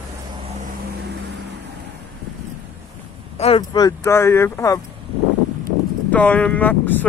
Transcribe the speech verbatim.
Every day you have Diamaxi.